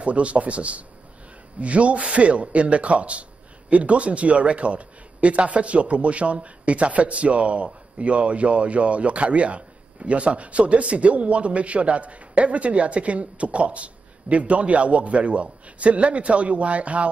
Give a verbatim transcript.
for those officers. You fail in the court, it goes into your record. It affects your promotion. It affects your your your your your career. You understand? So they see they want to make sure that everything they are taking to court, they've done their work very well. So let me tell you why how.